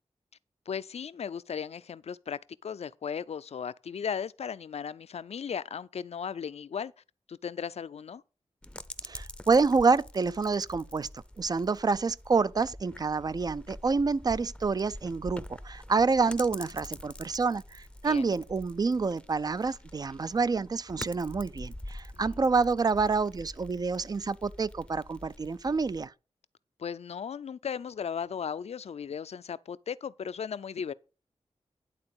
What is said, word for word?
Pues sí, me gustarían ejemplos prácticos de juegos o actividades para animar a mi familia, aunque no hablen igual. ¿Tú tendrás alguno? Pueden jugar teléfono descompuesto, usando frases cortas en cada variante o inventar historias en grupo, agregando una frase por persona. Bien. También un bingo de palabras de ambas variantes funciona muy bien. ¿Han probado grabar audios o videos en zapoteco para compartir en familia? Pues no, nunca hemos grabado audios o videos en zapoteco, pero suena muy divertido.